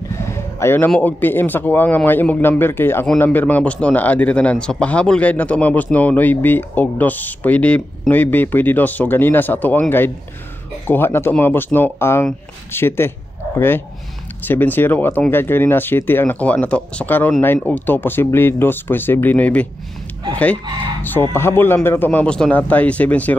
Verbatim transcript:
Ayaw na mo og P M sa kuha nga mga imog number kay akong number mga boss no naa diri tanan. So pahabol guide na to mga boss no nine og dos. Pwede nine, pwede dos. So ganina sa ato ang guide kuha na to mga boss no ang seven. Okay? seven zero atong guide kanina seven ang nakuha na to. So karon nine og two posible dos, posible nine. Okay? So pahabol number na to mga boss no natay seven zero